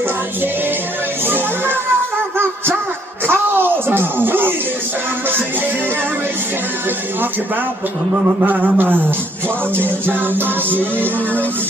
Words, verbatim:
Talk about my mama.